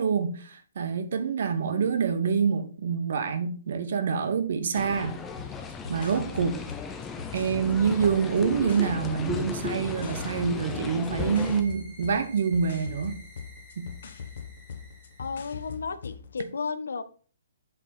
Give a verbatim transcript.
luôn. Để tính là mỗi đứa đều đi một đoạn để cho đỡ bị xa. Mà rốt cuộc em với Dương uống như nào mà Dương say và say rồi chị phải vác Dương về nữa. Ôi hôm đó chị chị quên được